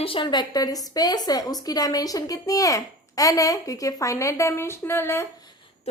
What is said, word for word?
Dimensional vector space है उसकी dimension कितनी है, एन है, क्योंकि फाइनाइट डायमेंशनल है।